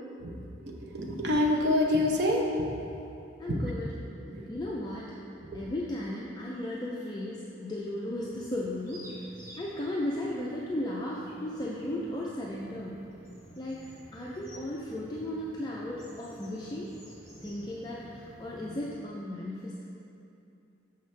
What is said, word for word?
I'm good, you say? I'm good. You know what? Every time I hear the phrase Delulu is the Solulu, I can't decide whether to laugh, to salute, or surrender. Like, are we all floating on a cloud of wishes, thinking that, or is it a manifest?